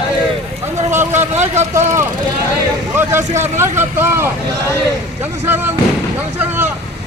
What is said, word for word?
చంద్రబాబు గారి నాయకత్వం, లోకేష్ గారి నాయకత్వం, జనసేన జనసేన